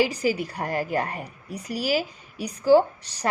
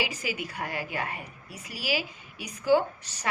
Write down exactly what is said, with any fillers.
side से दिखाया गया है, इसलिए इसको